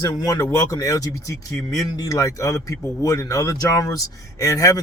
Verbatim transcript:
Doesn't want to welcome the L G B T community like other people would in other genres, and having